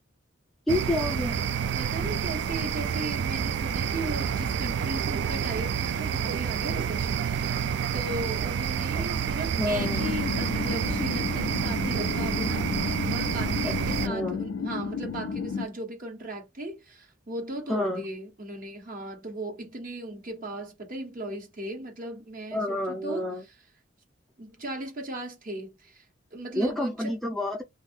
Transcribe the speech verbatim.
क्यों, क्या हो गया? पता नहीं कैसे, जैसे मैंने सुना कि वो जिस कंट्री से उनका टाइप था तो वहाँ पे आ गया रिसेशन। तो उन्होंने सिर्फ एक ही हम्म। मतलब श्रीलंका के साथ ही रखा अपना, और बाकी के साथ हम्म। उन हाँ मतलब बाकी के साथ जो भी कॉन्ट्रैक्ट थे वो तो तोड़ हाँ। दिए उन्होंने। हाँ तो वो इतने उनके पास पता है एम्प्लॉयज थे, मतलब मैं हाँ। सोचूं तो हाँ। चालीस पचास थे, तो यार मतलब उन कंपनी तो बहुत